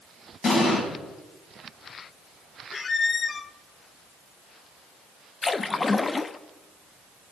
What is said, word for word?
(no speech)